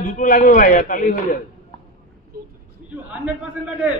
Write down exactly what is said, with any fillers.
দুটো লাগবে ভাইয়া, তাহলেই হয়ে যাবে। হান্ড্রেড পার্সেন্ট ব্যাটে